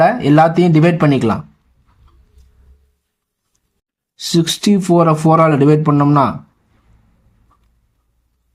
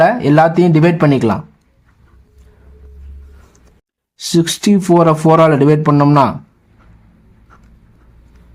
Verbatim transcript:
எல்லாத்தையும் டிவைட் பண்ணிக்கலாம். சிக்ஸ்டி ஃபோரை ஃபோரால் டிவைட் பண்ணோம்னா